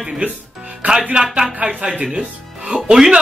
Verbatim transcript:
kaysaydınız, kaydıraktan kaysaydınız, oyun